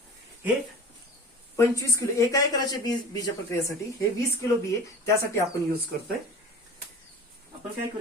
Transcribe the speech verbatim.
हे पंचवीस किलो एका एकराच्या बीज बीज प्रक्रियेसाठी हे वीस किलो बिये त्यासाठी आपण यूज करतोय. आपण काय